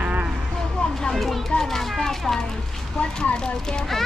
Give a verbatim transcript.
เพื่อร่วมทำบุญก้าวน้ำก้าวไฟวัดผาดอยแก้วของ